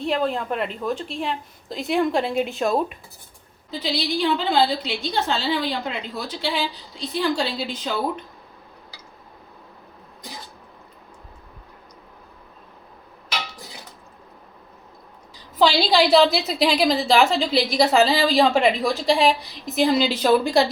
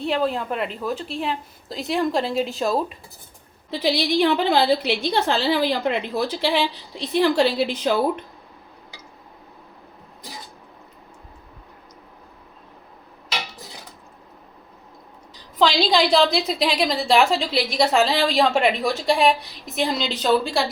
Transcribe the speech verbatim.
है वो यहाँ पर रेडी हो चुकी है। तो इसे हम करेंगे डिश आउट। तो चलिए जी, यहाँ पर हमारा जो कलेजी का सालन है वो यहाँ पर रेडी हो चुका है। तो इसे हम करेंगे डिश आउट। फाइनली गाइस आप देख सकते हैं कि मज़ेदार सा जो कलेजी का सालन है वो यहाँ पर रेडी हो चुका है। इसे हमने डिश आउट भी कर दिया।